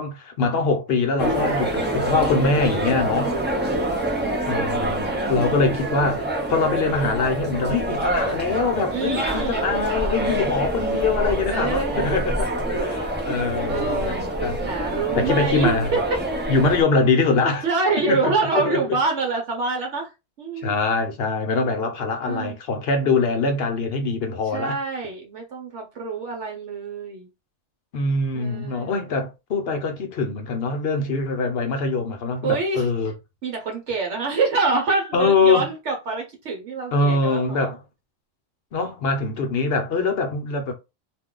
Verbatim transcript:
มาต้อง หก ปีแล้วเราชอบคุณพ่อคุณแม่อย่างเงี้ยเนาะเออเราก็เลยคิดว่าพอเราไปเรียนมหาลัยเนี่ยมันจะไม่มีอะไรแล้วแบบเฮ้ยจะอายได้ยินหมอคนเดียวอะไรอย่างเงี้ยนะครับเออครับแต่คิดไปคิดมาอยู่มัธยมเราดีที่สุดละ ใช่อยู่แล้วเราอยู่บ้านนั่นแหละสบายแล้วนะอืมใช่ใช่ไม่ต้องแบกรับภาระอือะไรมขอแค่ดูแลเรื่องการเรียนให้ดีเป็นพอใช่ละไม่ต้องรับรู้อะไรเลยอืมเเนาะโอ้ยออแต่พูดไปก็คิดถึงเหมือนกันเนาะเรื่องชีวิตวัยวัยมัธยมอะครับเนาะแบอุ้บยเออมีแต่คนแก่นะคะที่แบบว่าเนึกย้อนอกลับไปแล้วคิดถึงที่เราเอแก่กันอแล้วเนาะแบบเนาะมาถึงจุดนี้แบบเออแล้วแบบแล้วแบบ